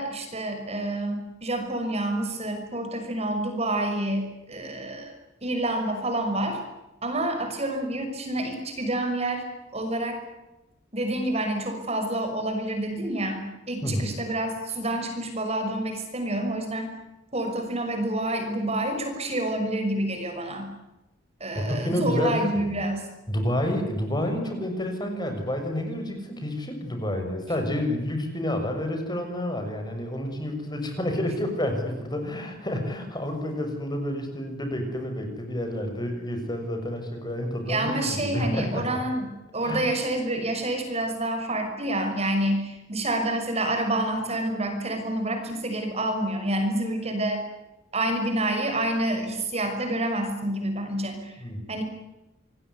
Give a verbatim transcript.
işte e, Japonya, Mısır, Portofino, Dubai, e, İrlanda falan var. Ama atıyorum yurt dışına ilk çıkacağım yer olarak dediğin gibi hani çok fazla olabilir dedin ya. Hı İlk hı. çıkışta biraz sudan çıkmış balığa dönmek istemiyorum. O yüzden Portofino ve Dubai, Dubai çok şey olabilir gibi geliyor bana. Ee, Portofino Zorlar güzel. gibi biraz. Dubai, Dubai çok enteresan geldi. Dubai'de ne göreceksin ki? Hiçbir şey yok ki Dubai'de. Sadece lüks binalar ve restoranlar var yani. Hani onun için yurt dışına çıkmana gerek yok bence. Burada Avrupa yakasında böyle işte Bebek'te Bebek'te bir yerlerde gezsen zaten aşağı yukarı aynı tadı Ya ama alıyorsun. şey hani oranın orada yaşayış, yaşayış biraz daha farklı ya. Yani dışarıda mesela araba anahtarını bırak, telefonunu bırak kimse gelip almıyor. Yani bizim ülkede aynı binayı aynı hissiyatla göremezsin gibi bence. Hmm. Hani